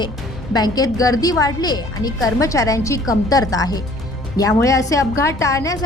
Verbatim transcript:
बँकेत गर्दी वाढली आणि कर्मचाऱ्यांची कमतरता आहे. यामुळे असे अपघात टाळण्यासाठी